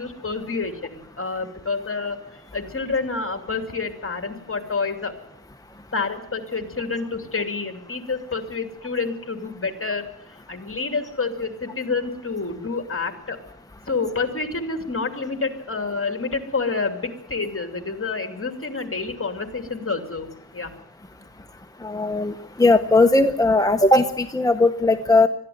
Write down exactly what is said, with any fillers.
use persuasion uh, because uh, uh, children uh, persuade parents for toys. Uh, parents persuade children to study, and teachers persuade students to do better, and leaders persuade citizens to do act. So persuasion is not limited uh, limited for uh, big stages. It is uh, exist in our daily conversations also. Yeah. Um, yeah, perceive, uh, as we speaking about like uh,